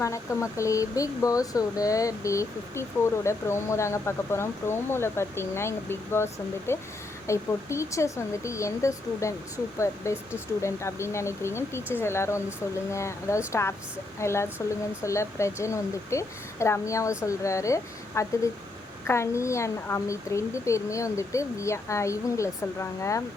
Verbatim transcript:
வணக்கம் மக்களே, பிக் பாஸோட டே ஃபிஃப்டி ஃபோரோட ப்ரோமோ தாங்க பார்க்க போகிறோம். ப்ரோமோவில் பார்த்தீங்கன்னா எங்கள் பிக் பாஸ் வந்துட்டு இப்போது டீச்சர்ஸ் வந்துட்டு எந்த ஸ்டூடெண்ட் சூப்பர் பெஸ்ட் ஸ்டூடெண்ட் அப்படின்னு நினைக்கிறீங்க, டீச்சர்ஸ் எல்லோரும் வந்து சொல்லுங்கள், அதாவது ஸ்டாஃப்ஸ் எல்லோரும் சொல்லுங்கன்னு சொல்ல பிரஜன் வந்துட்டு ரம்யாவை சொல்கிறாரு. அடுத்தது கனி அண்ட் அமித் ரெண்டு பேருமே வந்துட்டு வியா இவங்களை சொல்கிறாங்க.